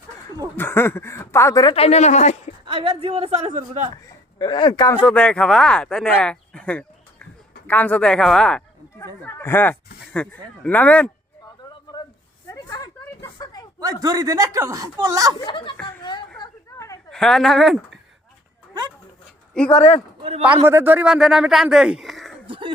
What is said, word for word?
পা ধরে টাইনে না ভাই আমি আর জীবনে চালে চলবো না কাম চো দেয় খাবা তাই না কাম চো দেয় খাবা হ্যাঁ নামেন ওই ধরি দেন একটা পড়লাম হ্যাঁ নামেন ই করেন পার মধ্যে দড়ি বাঁধেন আমি টান দেই